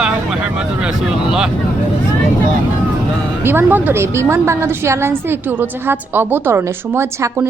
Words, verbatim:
বিমানবন্দরে বিমান বাংলাদেশ এয়ারলাইন্সের একটি উড়োজাহাজ অবতরণের সময় ঝাঁকুনি